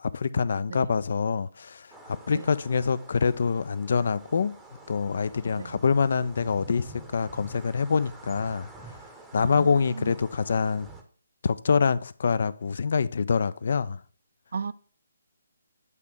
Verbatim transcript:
아프리카는 안 네. 가봐서 아프리카 중에서 그래도 안전하고 또 아이들이랑 가볼 만한 데가 어디 있을까 검색을 해보니까 남아공이 그래도 가장 적절한 국가라고 생각이 들더라고요. 아,